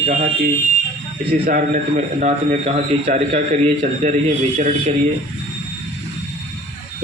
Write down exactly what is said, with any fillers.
कहा कि इसी सारनाथ में नाथ में कहा कि चारिका करिए, चलते रहिए, विचरण करिए।